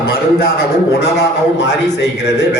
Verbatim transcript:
மருந்தாகவும் உணவாகவும் மாறி செய்கிறது.